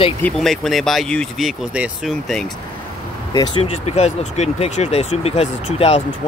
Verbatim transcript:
mistake people make when they buy used vehicles, they assume things. They assume just because it looks good in pictures, they assume because it's two thousand twenty